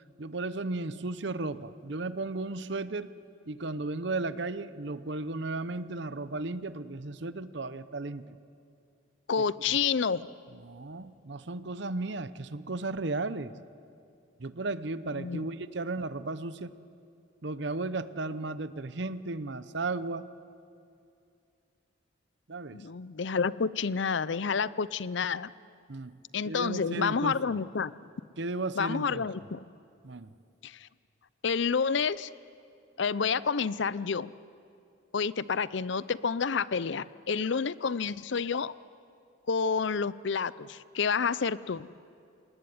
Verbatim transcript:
Yo por eso ni ensucio ropa. Yo me pongo un suéter y cuando vengo de la calle lo cuelgo nuevamente en la ropa limpia porque ese suéter todavía está limpio. Cochino. No, no son cosas mías, es que son cosas reales. Yo por aquí, ¿para qué voy a echar en la ropa sucia? Lo que hago es gastar más detergente, más agua, ¿sabes? No, deja la cochinada, deja la cochinada. Mm. Entonces, vamos entonces? a organizar. ¿Qué debo hacer? Vamos entonces? a organizar. Bueno. El lunes eh, voy a comenzar yo, oíste, para que no te pongas a pelear. El lunes comienzo yo con los platos. ¿Qué vas a hacer tú?